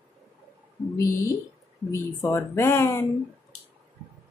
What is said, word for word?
V, V for van.